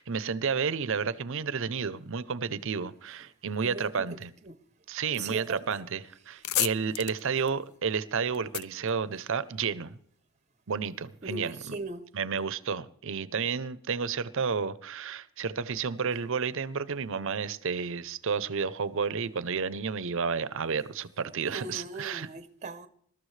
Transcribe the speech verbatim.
Y me senté a ver y la verdad que muy entretenido, muy competitivo y muy Muy atrapante. competitivo. Sí, Sí, muy aparte. atrapante. Y el, el estadio, el estadio o el coliseo donde está lleno, bonito, Me genial. imagino. Me, me gustó. Y también tengo cierta, cierta afición por el vóley también porque mi mamá este, es toda su vida jugó vóley y cuando yo era niño me llevaba a ver sus partidos. Ah, ahí está.